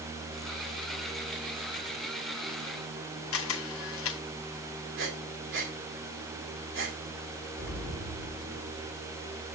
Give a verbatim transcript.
(no speech)